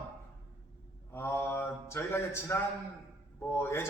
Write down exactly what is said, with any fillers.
어, 저희가 이제 지난 뭐 예전